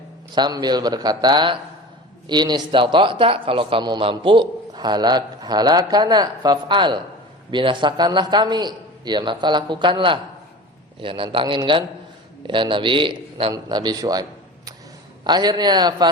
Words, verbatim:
sambil berkata, in istata'ta, kalau kamu mampu, halak halakana faf'al, binasakanlah kami, ya maka lakukanlah. Ya nantangin kan? Ya Nabi Nabi Syuaib. Akhirnya